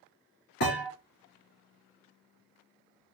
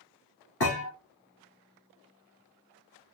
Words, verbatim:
(no speech)